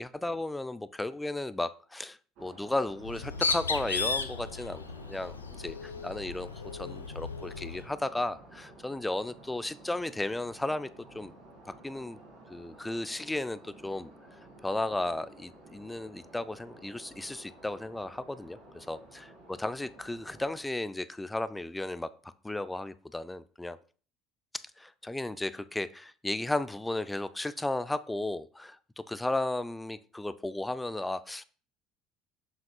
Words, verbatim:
하다 보면은 뭐 결국에는 막 뭐 누가 누구를 설득하거나 이런 것 같지는 않고 그냥 이제 "나는 이렇고 저는 저렇고." 이렇게 얘기를 하다가 저는 이제 어느 또 시점이 되면 사람이 또 좀 바뀌는 그 그 시기에는 또 좀 변화가 있 있는 있다고 생 있을 수 있을 수 있다고 생각을 하거든요. 그래서 뭐 당시 그 그 당시에 인제 그 사람의 의견을 막 바꾸려고 하기보다는 그냥 자기는 인제 그렇게 얘기한 부분을 계속 실천하고 또 그 사람이 그걸 보고 하면은 '아